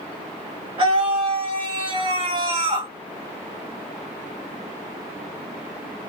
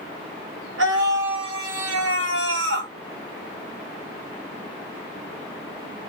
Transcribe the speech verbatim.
(no speech)